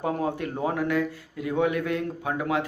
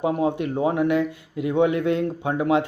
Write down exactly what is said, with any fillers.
આપવામાં આવતી લોન અને રિવોલ્વિંગ ફંડમાંથી